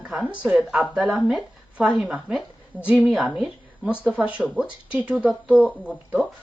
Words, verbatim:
খান, Syed Abdal Ahmed, Fahim Ahmed, Jimmy আমির, মোস্তফা সবুজ, টিটু দত্ত গুপ্ত,